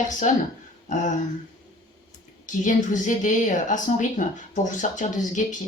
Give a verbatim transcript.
personnes euh, qui viennent vous aider à son rythme pour vous sortir de ce guépier.